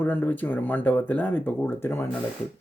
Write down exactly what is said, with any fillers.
ரெண்டு வச்சு ஒரு மண்டபத்தில் இப்போ கூட திருமணம் நடக்குது.